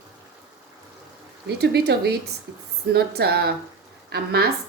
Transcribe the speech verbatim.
Little bit of it. It's not a, a must.